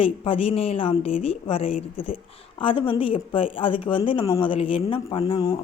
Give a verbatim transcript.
பதினேழாம் தேதி வர இருக்குது. அது வந்து எப்போ, அதுக்கு வந்து நம்ம முதல்ல என்ன பண்ணணும்